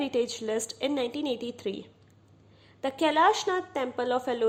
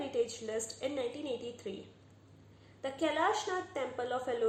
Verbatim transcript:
Heritage List in nineteen eighty-three. The Kailash Nath Temple of Ellora